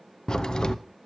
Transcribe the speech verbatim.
(no speech)